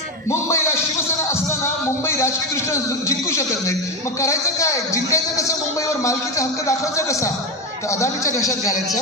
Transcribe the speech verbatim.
मुंबईला शिवसेना असताना मुंबई राजकीयदृष्ट्या जिंकू शकत नाही, मग करायचं काय? जिंकायचं कसं? मुंबईवर मालकीचा हक्क दाखवायचा कसा? तर अदानीच्या घशात घालायचं.